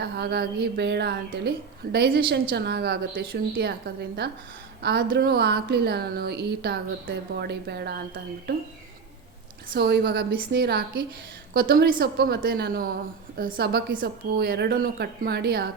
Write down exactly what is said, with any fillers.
ಹಾಗಾಗಿ ಬೇಡ ಅಂಥೇಳಿ. ಡೈಜೆಷನ್ ಚೆನ್ನಾಗಾಗುತ್ತೆ ಶುಂಠಿ ಹಾಕೋದ್ರಿಂದ, ಆದರೂ ಹಾಕಲಿಲ್ಲ ನಾನು, ಹೀಟ್ ಆಗುತ್ತೆ ಬಾಡಿ ಬೇಡ ಅಂತ ಅಂದ್ಬಿಟ್ಟು. ಸೊ ಇವಾಗ ಬಿಸಿನೀರು ಹಾಕಿ ಕೊತ್ತಂಬರಿ ಸೊಪ್ಪು ಮತ್ತು ನಾನು ಸಬ್ಬಕ್ಕಿ ಸೊಪ್ಪು ಎರಡನ್ನೂ ಕಟ್ ಮಾಡಿ ಹಾಕಿ